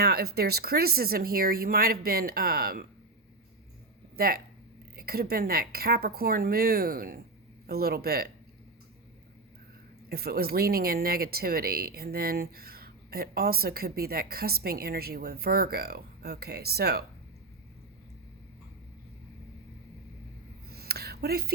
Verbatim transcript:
Now, if there's criticism here, you might have been, um, that, it could have been that Capricorn moon a little bit, if it was leaning in negativity. And then it also could be that cusping energy with Virgo. Okay, so what I feel